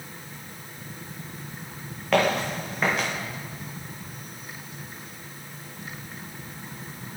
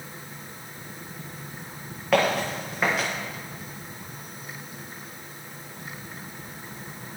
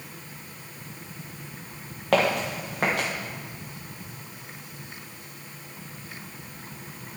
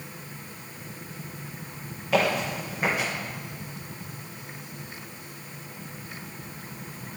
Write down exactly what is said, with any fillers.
(no speech)